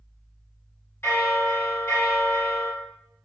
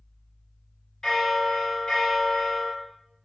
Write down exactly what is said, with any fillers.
(no speech)